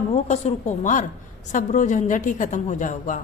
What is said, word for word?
मोह कसूर को मार, सब रो झंझट ही खत्म हो जाएगा।